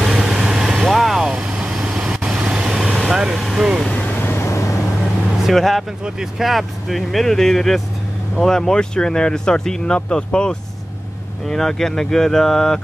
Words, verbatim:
Wow. That is smooth. See what happens with these caps, the humidity, they just, all that moisture in there just starts eating up those posts. And you're not getting a good uh,